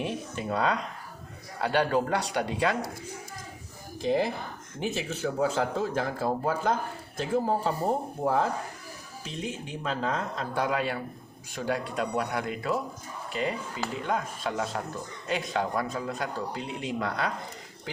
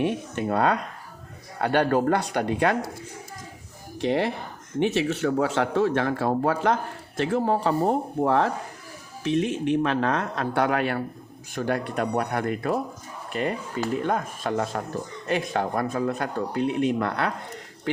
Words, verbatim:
Ini tengok ah. Ada dua belas tadi kan. Oke. Ini cikgu sudah buat satu, jangan kamu buatlah. Cikgu mau kamu buat, pilih di mana antara yang sudah kita buat hari itu. Oke, pilihlah salah satu. Eh, sawan salah satu. Pilih lima ah.